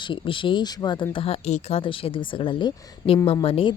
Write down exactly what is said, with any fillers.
ವಿಶೇಷವಾದಂತಹ ಏಕಾದಶಿಯ ದಿವಸಗಳಲ್ಲಿ ನಿಮ್ಮ ಮನೆ